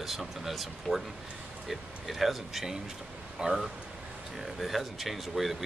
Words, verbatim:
as something that's important. It, it hasn't changed our, it hasn't changed the way that we